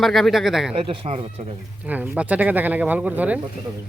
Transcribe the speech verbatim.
আমার গাভিটাকে দেখেন, এটা সোনার বাচ্চা দেখেন। হ্যাঁ বাচ্চাটাকে দেখেন, আগে ভালো করে ধরেন বাচ্চাটা দেখেন।